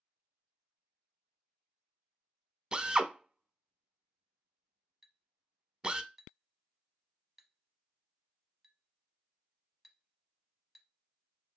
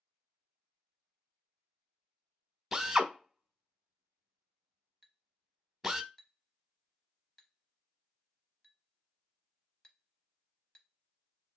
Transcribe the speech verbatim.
(no speech)